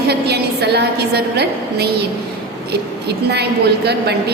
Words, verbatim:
हत्यानी सलाह की ज़रूरत नहीं है। इतना ही बोलकर बंटी